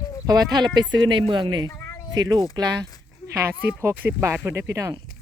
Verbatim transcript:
เพราะว่าถ้าเราไปซื้อในเมืองนี่สิลูกละห้าสิบ หกสิบบาทพุ่นเด้อพี่น้อง